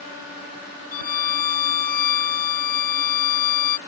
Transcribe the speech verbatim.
(no speech)